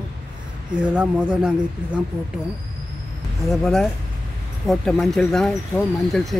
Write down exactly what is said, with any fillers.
இதெல்லாம் முதல் நாங்கள் இப்படி தான் போட்டோம். அதே போல் போட்ட மஞ்சள் தான் இப்போ மஞ்சள் செடி